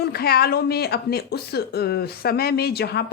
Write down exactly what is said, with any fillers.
उन ख्यालों में, अपने उस समय में जहाँ